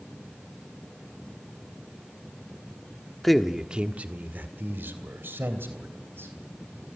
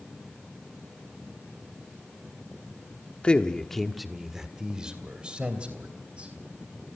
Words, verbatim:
Clearly it came to me that these were sense organs.